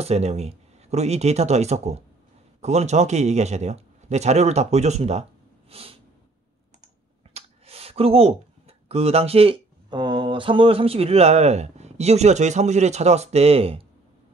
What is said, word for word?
있었어요, 내용이. 그리고 이 데이터도 있었고. 그거는 정확히 얘기하셔야 돼요. 내 자료를 다 보여줬습니다. 그리고 그 당시 어 삼월 삼십일일 날 이재욱 씨가 저희 사무실에 찾아왔을 때